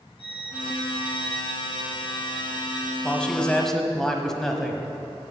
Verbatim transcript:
While she was absent, life was nothing.